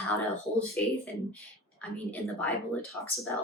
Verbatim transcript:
how to hold faith. And I mean, in the Bible, it talks about